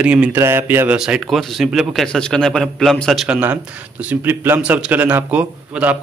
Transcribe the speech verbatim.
Myntra app या website को, तो सिंपली आपको क्या सर्च करना है, पर प्लम सर्च करना है। तो सिंपली प्लम सर्च कर लेना आपको। उसके बाद आपको